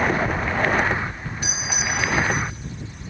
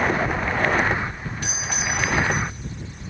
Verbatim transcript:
(no speech)